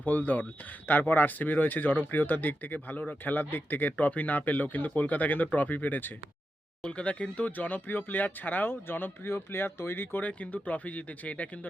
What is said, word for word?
সফল দল। তারপর আরসিবি রয়েছে জনপ্রিয়তার দিক থেকে, ভালো খেলার দিক থেকে, ট্রফি না পেলেও কিন্তু কলকাতা কিন্তু ট্রফি পেরেছে। কলকাতা কিন্তু জনপ্রিয় প্লেয়ার ছাড়াও জনপ্রিয় প্লেয়ার তৈরি করে কিন্তু ট্রফি জিতেছে, এটা কিন্তু